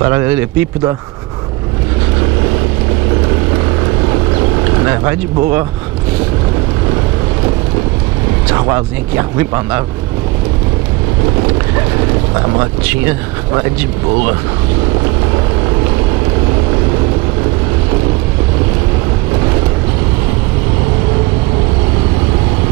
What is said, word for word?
paralelepípedo. Né, vai de boa. Essa ruazinha aqui é ruim pra andar. A motinha vai de boa.